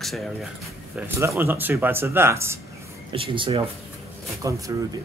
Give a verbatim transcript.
area there. So that one's not too bad. So that, as you can see, I've, I've gone through a bit